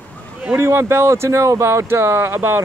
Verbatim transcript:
Yeah. What do you want Bella to know about uh, about